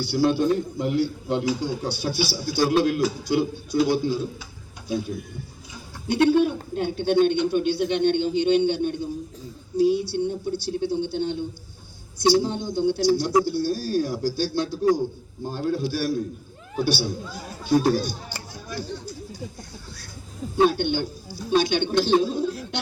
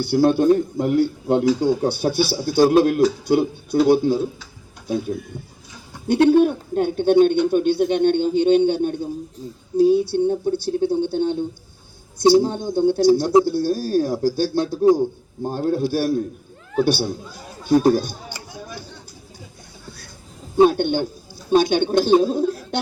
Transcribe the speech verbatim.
సినిమాతోని మళ్ళీ వాళ్ళు ఇంకో ఒక సక్సెస్ అతి త్వరలో వీళ్ళు చూడ చూడబోతున్నారు. Thank you. నితిన్ గారు, డైరెక్టర్ గారిని అడిగాం, ప్రొడ్యూసర్ గారిని అడిగాం, హీరోయిన్ గారిని అడిగాం. మీ చిన్నప్పుడు చిలిపి దొంగతనాలు, సినిమాలో దొంగతనం చిన్నప్పుడు తెలియదు కానీ ఆ ప్రత్యేక మట్టుకు మా ఆవిడ హృదయాన్ని కొట్టేశాను క్యూట్గా మాటల్లో మాట్లాడుకోవడంలో.